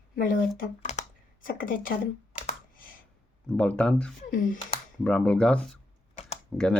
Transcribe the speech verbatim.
Meloetta. Sacca de chadam. Baltant. Mm. Bramblegut. Gene